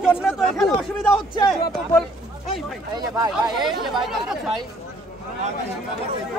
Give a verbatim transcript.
জন্য তো এখানে অসুবিধা হচ্ছে। এই ভাই ভাই এই ভাই ভাই